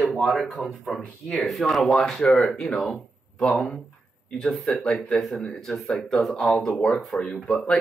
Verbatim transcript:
The water comes from here. If you want to wash your, you know, bum, you just sit like this and it just like does all the work for you. But like